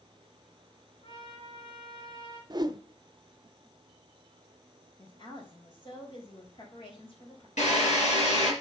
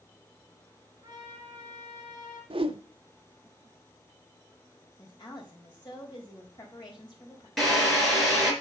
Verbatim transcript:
Miss Allison was so busy with preparations for the